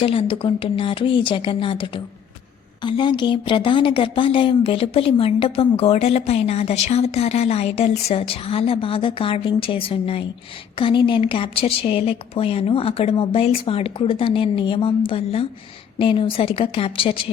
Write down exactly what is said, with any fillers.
పూజలు అందుకుంటున్నారు ఈ జగన్నాథుడు. అలాగే ప్రధాన గర్భాలయం వెలుపలి మండపం గోడలపైన దశావతారాల ఐడల్స్ చాలా బాగా కార్వింగ్ చేసి ఉన్నాయి. కానీ నేను క్యాప్చర్ చేయలేకపోయాను. అక్కడ మొబైల్స్ వాడకూడదనే నియమం వల్ల నేను సరిగా క్యాప్చర్ చే